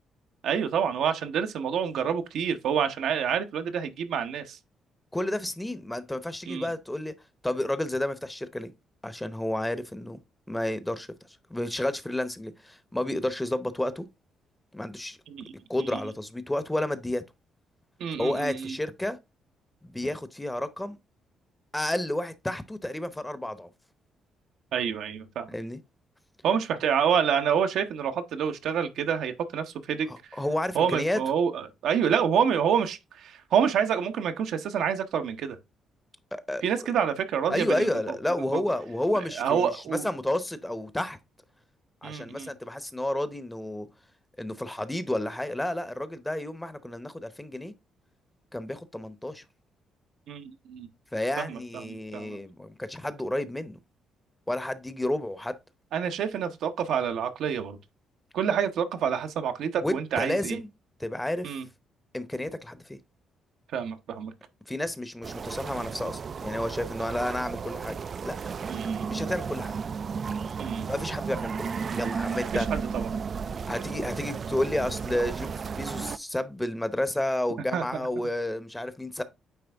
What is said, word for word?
ايوه طبعا، هو عشان دارس الموضوع ومجربه كتير، فهو عشان عا- عارف الواد ده هيجيب مع الناس. كل ده في سنين، ما انت ما ينفعش تيجي امم. بقى تقول لي طب الراجل زي ده ما يفتحش شركه ليه؟ عشان هو عارف انه ما يقدرش يفتح شركه، ما بيشتغلش فريلانسنج ليه؟ ما بيقدرش يظبط وقته، ما عندوش القدره على تظبيط وقته ولا مادياته. فهو قاعد في امم. شركه بياخد فيها رقم اقل واحد تحته تقريبا فرق اربع اضعاف. ايوه ايوه فاهم. فاهمني؟ هو مش محتاج، هو لا انا هو شايف ان لو حط لو اشتغل كده هيحط نفسه في هيدك. هو عارف هو ما امكانياته. هو ايوه، لا وهو م- هو مش هو مش عايز، ممكن ما يكونش اساسا عايز اكتر من كده. في ناس كده على فكره راضيه ايوه بال ايوه، لا, لا وهو وهو مش في هو مش مثلا و... متوسط او تحت، عشان مثلا م- تبقى حاسس ان هو راضي انه انه في الحضيض ولا حاجه. لا لا، الراجل ده يوم ما احنا كنا بناخد الفين جنيه كان بياخد تمنتاشر. م- م- فاهمك فاهمك فيعني فاهمك. ما كانش حد قريب منه، ولا حد يجي ربعه حتى. انا شايف انها تتوقف على العقليه برضه، كل حاجه تتوقف على حسب عقليتك وانت وانت عايز لازم ايه. تبقى امم. عارف امكانياتك لحد فين. فاهمك فاهمك. في ناس مش مش متصالحه مع نفسها اصلا، يعني هو شايف انه لا انا اعمل كل حاجه. لا، مش هتعمل كل حاجه. ما فيش حد بيعمل كل حاجه. يلا يا عم مفيش انت، حد طبعا. هتيجي هتيجي تقول لي اصل جيف بيزوس ساب المدرسه والجامعه ومش عارف مين ساب.